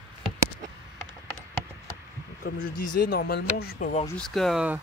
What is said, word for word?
Comme je disais, normalement je peux avoir jusqu'à